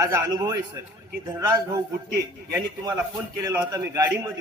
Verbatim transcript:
माझा अनुभव आहे सर की धनराज भाऊ गुट्टे यांनी तुम्हाला फोन केलेला होता, मी गाडीमध्ये